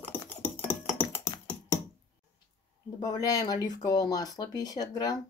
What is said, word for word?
Добавляем оливкового масла пятьдесят грамм.